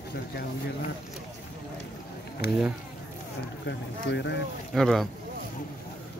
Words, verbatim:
Kerjaan jelas. Oh iya. Bukan kue rat. Rat.